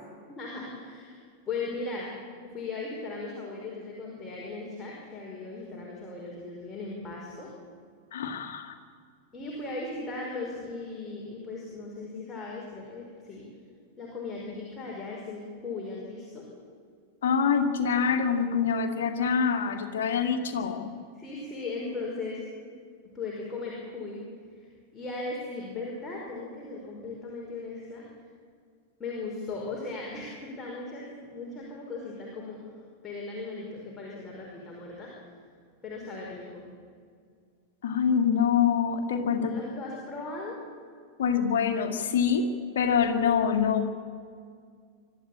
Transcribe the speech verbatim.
Pues mira, fui a visitar a mis abuelos, yo te conté ahí en el chat que había ido a visitar a mis abuelos, ellos viven en Pasto. Y fui a visitarlos y, y pues no sé si sabes, creo que sí, la comida típica de allá es el cuy, ¿has visto? Ay, claro, mi cuñado es de allá, yo te había dicho. Sí, sí, entonces tuve que comer cuy. Y a decir verdad, tengo que ser completamente honesta, me gustó, o sea, da muchas, mucha como cosita como ver el animalito que parece una ratita muerta, pero sabe rico. Ay, no, te cuento ¿Lo, que, lo has probado? pues bueno, sí, pero no, no